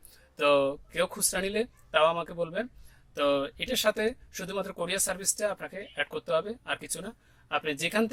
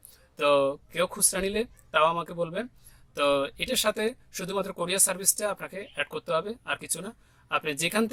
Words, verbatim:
তো কেউ খুচরা নিলে তাও আমাকে বলবেন। তো এটার সাথে শুধুমাত্র কোরিয়ার সার্ভিসটা আপনাকে অ্যাড করতে হবে, আর কিছু না। আপনি যেখান